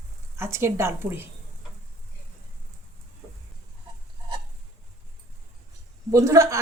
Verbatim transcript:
আজকের ডালপুরি। বন্ধুরা